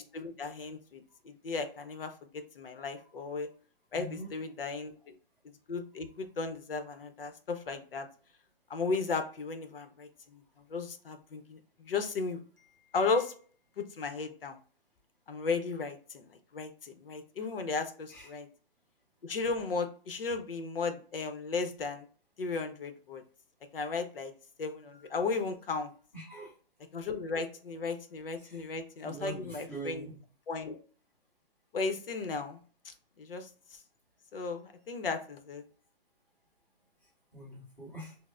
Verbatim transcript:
story that ends with a day I can never forget in my life, or write the story that ends with it's good, a good don't deserve another, stuff like that. I'm always happy whenever I'm writing it. I'll just start bringing, you just see me, I'll just put my head down. I'm already writing, like writing, right? Even when they ask us to write, it shouldn't more. It shouldn't be more um less than three hundred words. I can write like seven hundred. I won't even count. Like I'll just be writing it, writing it, writing it, writing. I'll start Just be giving my friend flowing. point. But it's still now. It's just so. I think that is it. Wonderful.